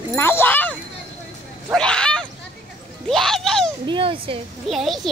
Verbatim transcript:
মাইয়া পুরা বিয়ে হইছে বিয়ে হইছে বিয়ে হইছে